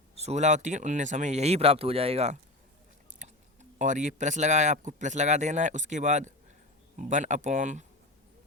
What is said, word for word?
सोलह और तीन उन्नीस, हमें यही प्राप्त हो जाएगा। और ये प्लस लगा है, आपको प्लस लगा देना है। उसके बाद वन अपॉन